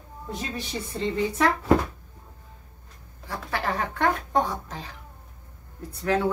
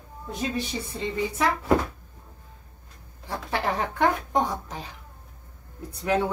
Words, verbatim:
وجيبي شي سريبيته غطيها هكا وغطيها تبان